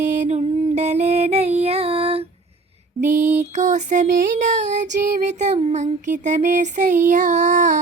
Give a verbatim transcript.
నేనుండలేనయ్యా, నీ కోసమే నా జీవితం అంకితమేసయ్యా.